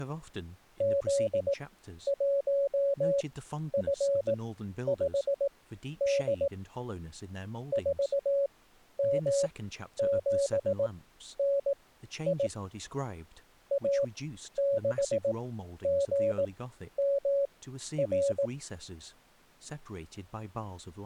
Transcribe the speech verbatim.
have often, in the preceding chapters, noted the fondness of the northern builders for deep shade and hollowness in their mouldings, and in the second chapter of The Seven Lamps, the changes are described which reduced the massive roll mouldings of the early Gothic to a series of recesses separated by bars of light.